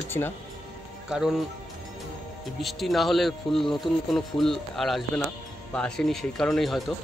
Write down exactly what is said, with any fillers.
পারছি না, কারণ বৃষ্টি না হলে ফুল নতুন কোনো ফুল আর আসবে না বা আসেনি, সেই কারণেই হয়তো।